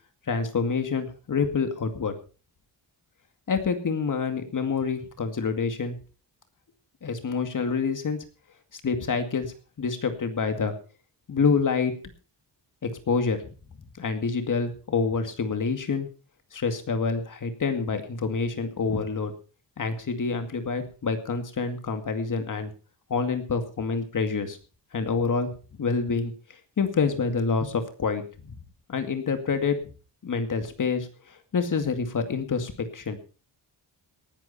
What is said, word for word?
transformation ripple outward, affecting mon- memory consolidation, emotional resilience, sleep cycles disrupted by the blue light exposure, and digital overstimulation, stress level heightened by information overload, anxiety amplified by constant comparison and online performance pressures, and overall well being influenced by the loss of quiet, uninterpreted mental space necessary for introspection.